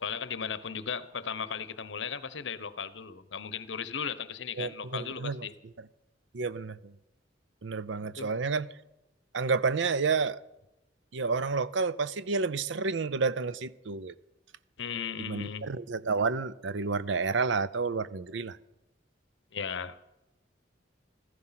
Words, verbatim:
Soalnya kan dimanapun juga pertama kali kita mulai kan pasti dari lokal dulu. Nggak mungkin turis dulu datang ke sini kan, lokal dulu pasti. Iya benar, benar banget. Soalnya kan anggapannya ya, ya orang lokal pasti dia lebih sering tuh datang ke situ. Gitu. Hmm. Dibandingkan wisatawan dari luar daerah lah atau luar negeri lah. Ya.